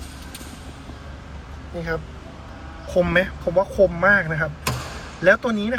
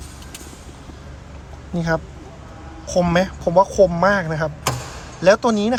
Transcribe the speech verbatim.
นี่ครับคมไหมผมว่าคมมากนะครับแล้วตัวนี้นะ